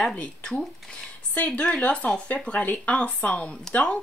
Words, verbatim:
et tout. Ces deux-là sont faits pour aller ensemble. Donc,